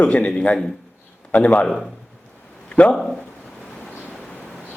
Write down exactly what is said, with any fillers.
ဖြစ်နေပြီငါကြီးအညီမတို့နော်